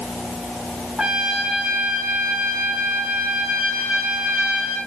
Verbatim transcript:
(no speech)